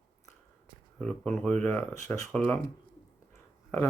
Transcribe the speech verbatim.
রোপণ কইরা শেষ করলাম। আর